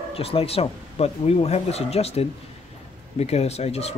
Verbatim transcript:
just like so. But we will have this adjusted because I just